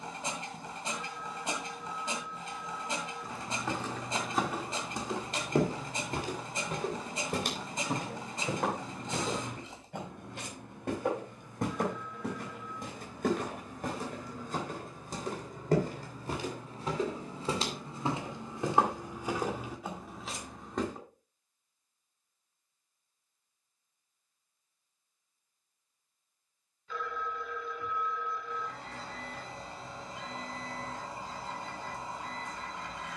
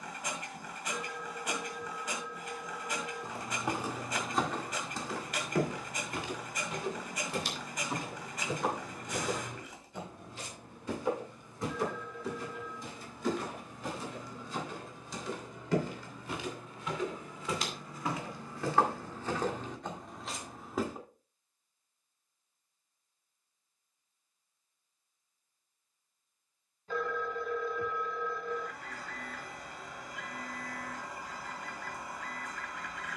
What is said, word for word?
(no speech)